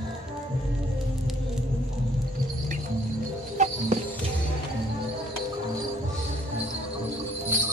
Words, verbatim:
(no speech)